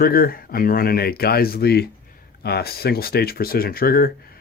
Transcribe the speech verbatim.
trigger. I'm running a Geissele uh, single stage precision trigger.